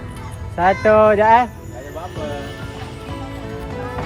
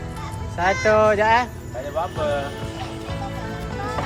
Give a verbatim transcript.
Satu dah.